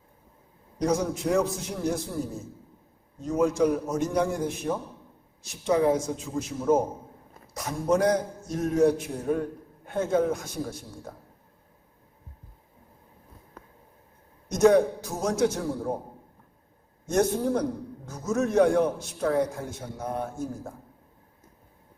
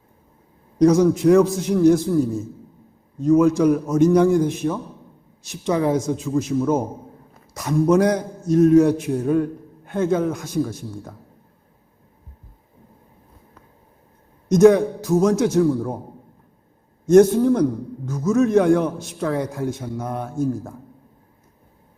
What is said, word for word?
이것은 죄 없으신 예수님이 유월절 어린 양이 되시어 십자가에서 죽으심으로 단번에 인류의 죄를 해결하신 것입니다. 이제 두 번째 질문으로 예수님은 누구를 위하여 십자가에 달리셨나입니다.